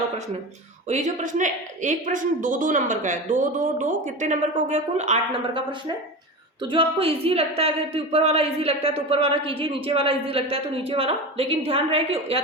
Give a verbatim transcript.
प्रश्न, और ये जो प्रश्न है एक प्रश्न दो दो नंबर का है, दो दो दो कितने नंबर का हो गया, कुल आठ नंबर का प्रश्न है। तो जो आपको इजी लगता है, अगर ऊपर वाला इजी लगता है तो ऊपर वाला कीजिए, नीचे वाला इजी लगता है तो नीचे वाला, लेकिन ध्यान रहे कि या